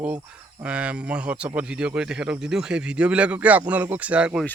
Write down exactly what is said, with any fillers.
মই হোৱাটছআপত ভিডিঅ' কৰি তেখেতক দি দিওঁ। সেই ভিডিঅ'বিলাককে আপোনালোকক শ্বেয়াৰ কৰিছোঁ।